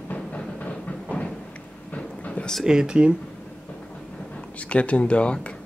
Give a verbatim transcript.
That's eighteen. It's getting dark.